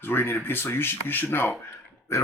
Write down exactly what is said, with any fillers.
is where you need to be. So you should you should know.